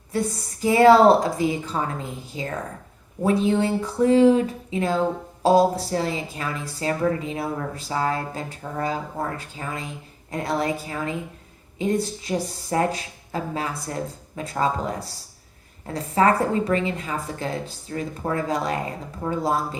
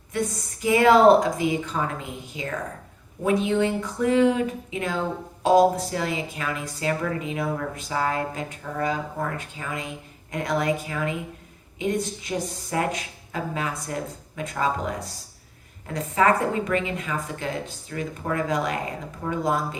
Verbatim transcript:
the scale of the economy here, when you include, you know, all the salient counties, San Bernardino, Riverside, Ventura, Orange County, and L A County, it is just such a massive metropolis. And the fact that we bring in half the goods through the Port of L A and the Port of Long